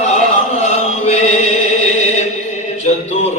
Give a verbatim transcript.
वे जदों